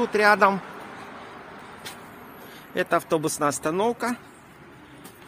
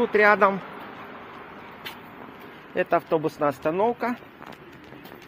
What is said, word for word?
Тут рядом. Это автобусная остановка.